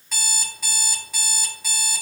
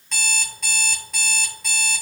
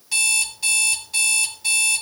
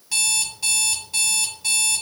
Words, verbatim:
(no speech)